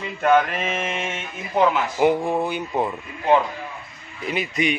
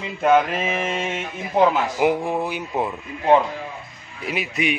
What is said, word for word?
Dari impor, Mas. Oh, impor. Impor. Ini di